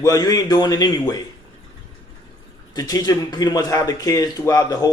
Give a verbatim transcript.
Well, you ain't doing it anyway. The teacher pretty much have the kids throughout the whole